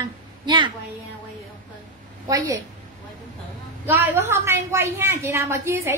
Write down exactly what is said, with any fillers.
nha. Quay quay quay gì? Quay tưởng thưởng. Rồi hôm nay em quay nha, chị nào mà chia sẻ